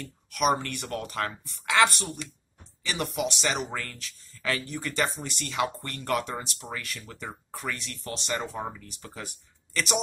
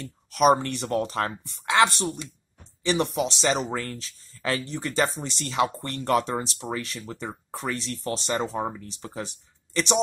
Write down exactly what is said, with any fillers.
harmonies of all time. Absolutely in the falsetto range. And you could definitely see how Queen got their inspiration with their crazy falsetto harmonies, because it's all